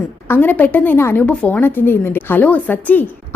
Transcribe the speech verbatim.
അങ്ങനെ പെട്ടെന്ന് തന്നെ അനൂപ് ഫോൺ അറ്റൻഡ് ചെയ്യുന്നുണ്ട്. ഹലോ സച്ചി.